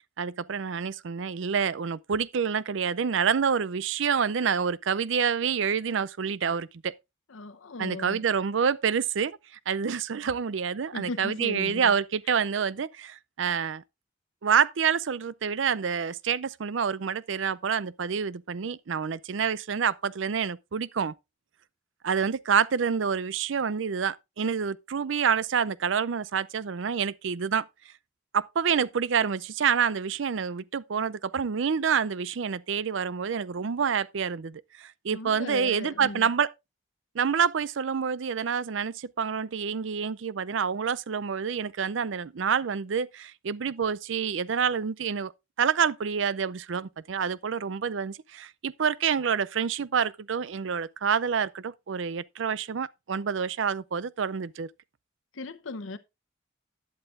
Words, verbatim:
அதுக்கப்புறம் நானே சொன்னேன், "இல்ல உன்ன புடிக்கலலாம் கிடையாது. நடந்த ஒரு விஷயம் வந்து நான் ஒரு கவிதையாவே எழுதி நான் சொல்லிட்டேன் அவர்கிட்ட." ஓ! ஓ! அந்த கவிதை ரொம்பவே பெருசு. அது சொல்ல முடியாது. அந்த கவிதைய எழுதி சரிங்க. அவர்கிட்ட வந்து வந்து அ வார்த்தையால சொல்றத விட, அந்த ஸ்டேட்டஸ் மூலியமா அவருக்கு மட்டும் தெரிறா போல அந்த பதிவு இது பண்ணி, "நான் உன்ன சின்ன வயசுலேருந்து அப்பத்துலேருந்து எனக்கு புடிக்கும். அது வந்து காத்திருந்த ஒரு விஷயம் வந்து இதுதான். எனக்கு ட்ரூ பி ஹானஸ்ட்டா அந்த கடவுள் மேல சாட்சியா சொல்லணும்னா, எனக்கு இதுதான். அப்பவே எனக்கு பிடிக்க ஆரம்பிச்சுச்சு. ஆனா, அந்த விஷயம் என்ன விட்டு போனதுக்கப்புறம், மீண்டும் அந்த விஷயம் என்ன தேடி வரும்போது, எனக்கு ரொம்ப ஹேப்பியா இருந்தது. இப்ப ரொம்ப வந்து எதிர்பார்ப்பு ம். நம்ப நம்பளா போய் சொல்லும்பொழுது, எதனா நெனச்சுப்பாங்களோன்ட்டு ஏங்கி, ஏங்கி பார்த்தீங்கன்னா, அவங்களா சொல்லும்பொழுது, எனக்கு வந்து அந்த நாள் வந்து எப்படி போச்சு? எதனாலன்ட்டு எனக்கு தலகால் புரியாது அப்படி சொல்லுவாங்க பார்த்தீங்களா? அதுபோல ரொம்ப இது வந்துச்சு. இப்போ இருக்க எங்களோட ஃப்ரெண்ட்ஷிப்பா இருக்கட்டும், எங்களோட காதலா இருக்கட்டும், ஒரு எட்டு அரை வருஷமா ஒன்பது வருஷம் ஆகப்போது. தொடர்ந்துட்டு இருக்கு. சிறப்புங்க.